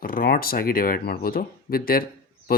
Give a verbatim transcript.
rods ಆಗಿ divide ಮಾಡ್ಬೋದು with their